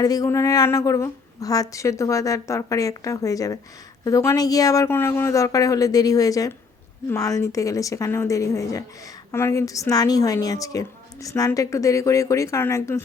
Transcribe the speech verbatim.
এদিকে উনুনে রান্না করব, ভাত সেদ্ধ ভাত আর তরকারি একটা হয়ে যাবে। তো দোকানে গিয়ে আবার কোনো না কোনো দরকারে হলে দেরি হয়ে যায়, মাল নিতে গেলে সেখানেও দেরি হয়ে যায়। আমার কিন্তু স্নানই হয়নি আজকে, স্নানটা একটু দেরি করে করি, কারণ একদম